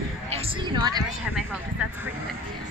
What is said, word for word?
Actually, you know what? I'm going to have my phone because that's pretty good.